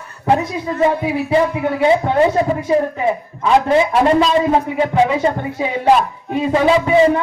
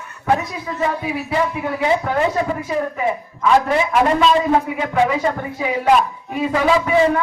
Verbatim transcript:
ಪರಿಶಿಷ್ಟ ಜಾತಿ ವಿದ್ಯಾರ್ಥಿಗಳಿಗೆ ಪ್ರವೇಶ ಪರೀಕ್ಷೆ ಇರುತ್ತೆ, ಆದ್ರೆ ಅಲೆಮಾರಿ ಮಕ್ಕಳಿಗೆ ಪ್ರವೇಶ ಪರೀಕ್ಷೆ ಇಲ್ಲ. ಈ ಸೌಲಭ್ಯವನ್ನ